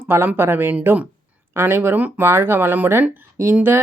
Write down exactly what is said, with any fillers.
வளம் பெற வேண்டும். அனைவரும் வாழ்க வளமுடன். இந்த